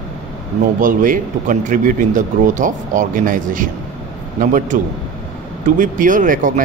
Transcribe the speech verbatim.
noble way to contribute in the growth of organization. Number two, to be peer recognized